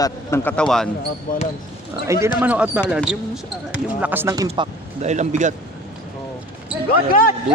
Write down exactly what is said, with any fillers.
at ng katawan. Out balance. Uh, hindi naman out balance, yung, yung lakas ng impact dahil ang bigat. Oh. Good, good!